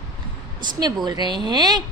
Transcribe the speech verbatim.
इसमें बोल रहे हैं